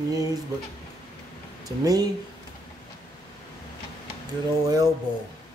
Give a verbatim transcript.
use, but to me, good old elbow.